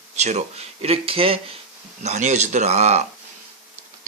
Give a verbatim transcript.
제로 이렇게 나뉘어지더라.